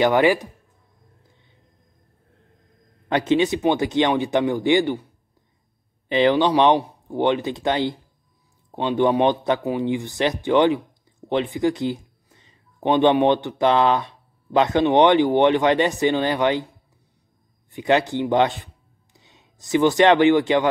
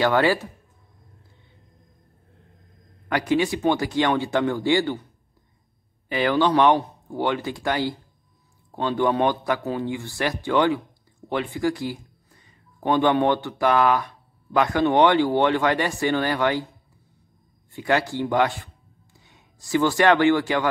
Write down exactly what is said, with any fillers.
a vareta. Aqui nesse ponto aqui, onde está meu dedo, é o normal. O óleo tem que estar aí. Quando a moto está com o nível certo de óleo, o óleo fica aqui. Quando a moto está baixando o óleo, o óleo vai descendo, né? Vai ficar aqui embaixo. Se você abriu aqui a